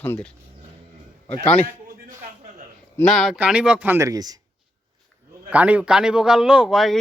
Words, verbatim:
ফান্দের ওই কানি না কানিবক ফান্দের গেছি কানি কানিবকার লোক